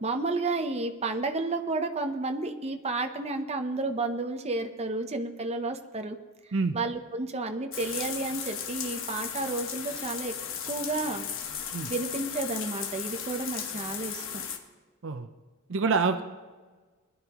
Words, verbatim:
మామూలుగా ఈ పండగల్లో కూడా కొంతమంది ఈ పాటని అంటే అందరూ బంధువులు చేరుతారు, చిన్న పిల్లలొస్తారు. హ్మ్. వాళ్ళు కొంచెం అన్నీ తెలియాలి అని చెప్పి ఈ పాట ఆ రోజుల్లో చాలా ఎక్కువగా హ్మ్. వినిపించేదనమాట. ఇది కూడా నాకు చాలా ఇష్టం. ఓహో! ఇది కూడా